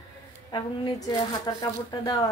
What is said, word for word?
এবং নিচে হাতার কাপড়টা দেওয়া